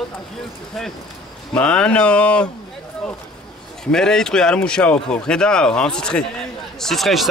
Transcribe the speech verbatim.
მანო მე რეიტყვი არ მუშაობო ხედავ ამ სიცხე სიცხეში